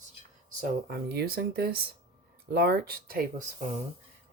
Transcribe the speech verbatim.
So I'm using this large tablespoon